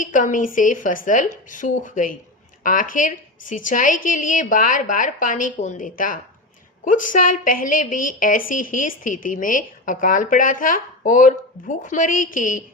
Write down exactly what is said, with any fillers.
की कमी से फसल सूख गई। आखिर सिंचाई के लिए बार बार पानी कौन देता? कुछ साल पहले भी ऐसी ही स्थिति में अकाल पड़ा था और भूखमरी की